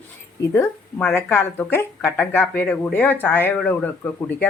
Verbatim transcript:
ഇത് മഴക്കാലത്തൊക്കെ കട്ടൻ കാപ്പിയുടെ കൂടെയോ ചായയുടെ കൂടെ ഒക്കെ കുടിക്കാൻ